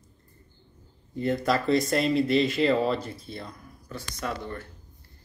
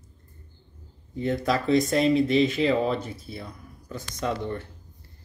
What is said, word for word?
E ele tá com esse A M D Geode aqui, ó, processador.